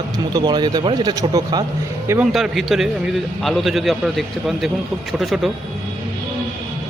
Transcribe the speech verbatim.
মতো বলা যেতে পারে, যেটা ছোট খাত। এবং তার ভিতরে আমি যদি আলোতে যদি আপনারা দেখতে পান, দেখুন খুব ছোট ছোট